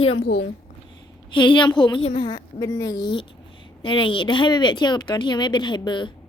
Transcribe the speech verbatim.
ที่ลำโพงเห็นที่ลำโพงไม่ใช่ไหมฮะเป็นอย่างนี้ในอย่างนี้เดี๋ยวให้ไปเปรียบเทียบกับตอนที่ยังไม่เป็นไฮเบอร์